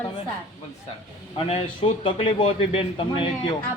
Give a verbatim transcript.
અને શું તકલીફો હતી બેન તમને? કયો આ